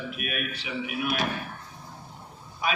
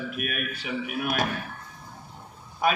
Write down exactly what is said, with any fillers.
seventy-eight, seventy-nine.